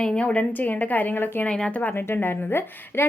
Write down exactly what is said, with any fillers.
കഴിഞ്ഞാൽ ഉടൻ ചെയ്യേണ്ട കാര്യങ്ങളൊക്കെയാണ് അതിനകത്ത് പറഞ്ഞിട്ടുണ്ടായിരുന്നത്.